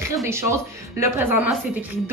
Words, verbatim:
écrire des choses. Là, présentement, c'est écrit